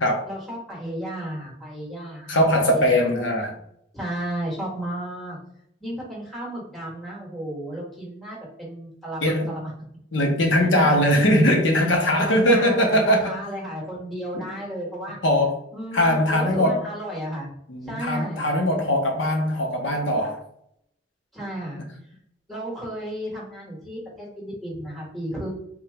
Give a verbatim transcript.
ครับเราชอบปาเอญ่าค่ะปาเอญ่าข้าวผัดสเปนอ่าใช่ชอบมากยิ่งถ้าเป็นข้าวหมึกดำนะโอ้โหเรากินได้แบบเป็นกะละมักินงกะละมัง หรือกินทั้ง ใช่ จานเลยกินทั้งกระทะ ทั้งจานทั้งกระทะเลยค่ะคนเดียวได้เลยเพราะว่าพออืมทานทานไม่หมดรู้สึกว่ามันอร่อยอะค่ะอืมใช่ทานทานไม่หมดห่อกลับบ้านห่อกลับบ้านต่อใช่ค่ะเราเคยทำงานอยู่ที่ประเทศฟิลิปปินส์นะคะปีครึ่ง